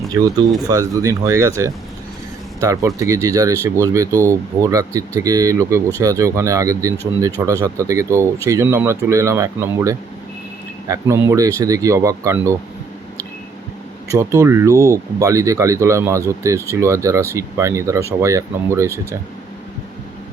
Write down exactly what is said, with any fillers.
যেহেতু ফার্স্ট দুদিন হয়ে গেছে, তারপর থেকে যে যার এসে বসবে, তো ভোর রাত্রির থেকে লোকে বসে আছে ওখানে আগের দিন সন্ধ্যে ছটা সাতটা থেকে। তো সেই জন্য আমরা চলে এলাম এক নম্বরে। এক নম্বরে এসে দেখি অবাক কাণ্ড, যত লোক বালিতে কালীতলায় মাছ ধরতে এসেছিলো আর যারা সিট পায়নি তারা সবাই এক নম্বরে এসেছে।